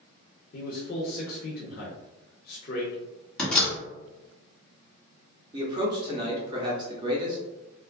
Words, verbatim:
He was full six feet in height, straight. We approach tonight perhaps the greatest